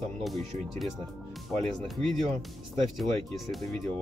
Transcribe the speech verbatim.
Там много еще интересных, полезных видео. Ставьте лайк, если это видео